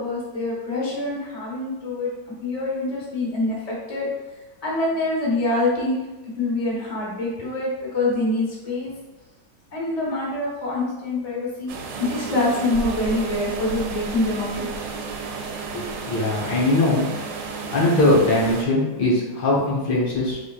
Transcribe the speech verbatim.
because their pressure and having to it appear in just being unaffected. And then there's a reality, it will be a heartbreak to it because they need space. And the matter of honesty and privacy, these platforms are very rare for the breaking them up. Yeah, and you know, another dimension is how influencers